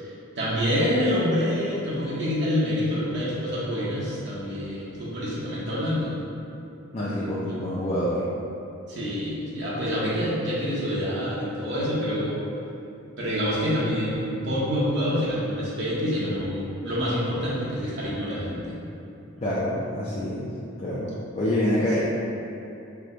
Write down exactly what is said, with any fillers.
También el hombre, tampoco hay que quitarle mérito, el hombre ha hecho cosas buenas, también futbolísticamente hablando. No, sí, buen, buen jugador. Sí, ya pues ahorita ya, ya tiene su edad y todo eso, pero, pero digamos que también por buen jugador se ganó el respeto y se ganó lo más importante, que es el cariño de la gente. Claro, así es, claro. Oye, ven acá.